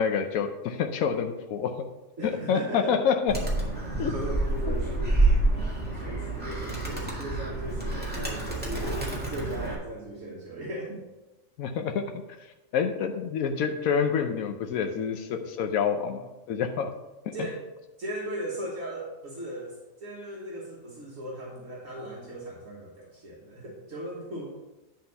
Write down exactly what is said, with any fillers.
那个救救的婆。哎，这 Jalen Green 你们不是也是社社交网吗？社交。Jalen Green 的社交不是 Jalen Green 这个是不是说他们在他篮球场上的表现呢？Jordan Poole